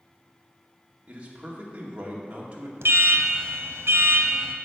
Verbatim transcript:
It is perfectly right not to